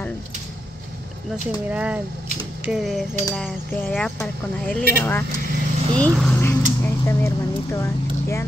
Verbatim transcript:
No se mira desde la de allá para con Aelia, va. Y ahí está mi hermanito, va.